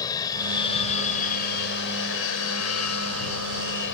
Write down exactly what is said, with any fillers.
(no speech)